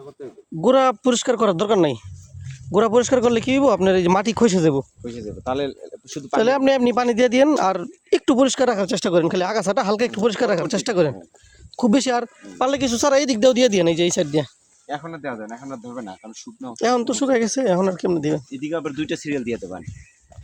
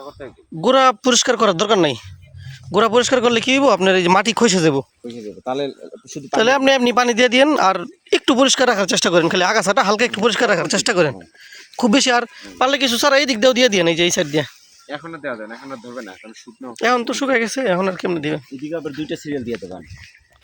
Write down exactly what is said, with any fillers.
গোড়া পরিষ্কার করার দরকার নাই। গোড়া পরিষ্কার করলে কি হইব, আপনার এই যে মাটি খসে যাব, তাহলে শুধু তাহলে আপনি এমনি পানি দিয়ে দিন আর একটু পরিষ্কার রাখার চেষ্টা করেন, খালি আগাছাটা হালকা একটু পরিষ্কার রাখার চেষ্টা করেন, খুব বেশি আর পারলে কিছু সারা এই দিক দিয়েও দিয়ে দিন, এই যে এই সাইড দিয়ে। এখন দেওয়া যায় না, এখন ধরবে না, কারণ শুকনো এখন তো শুকিয়ে গেছে, এখন আর কেমনে দিবেন? এদিকে আবার দুইটা সিরিয়াল দিয়ে দেবেন।